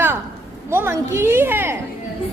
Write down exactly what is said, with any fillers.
वो मंकी ही है।